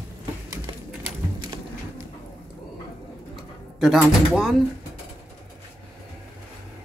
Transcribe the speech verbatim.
Go down to one.